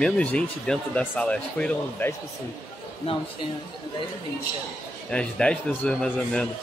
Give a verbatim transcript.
Menos gente dentro da sala, acho que foram dez pessoas. Não, tinha dez e vinte. Umas dez pessoas mais ou menos.